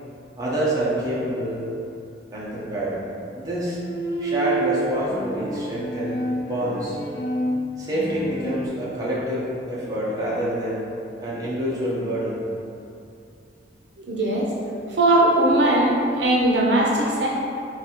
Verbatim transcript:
Others are capable and prepared. This shared responsibility strengthens bonds. Safety becomes a collective effort rather than an individual burden. Yes, for women in domestic